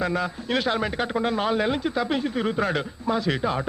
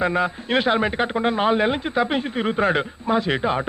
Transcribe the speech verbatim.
నాన్న ఇన్స్టాల్మెంట్ కట్టకుండా నాలుగు నెలల నుంచి తప్పించి తిరుగుతున్నాడు. మా సేటు ఆటో